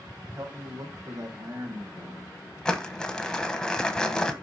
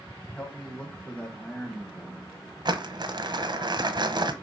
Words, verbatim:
Help me look for that Irony thing.